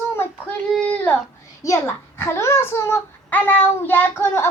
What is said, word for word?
نصومه كله. يلا خلونا نصومه أنا وياكم.